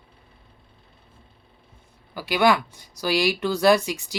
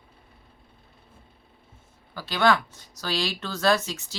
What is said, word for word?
ஓகேவா? So eight two jar sixty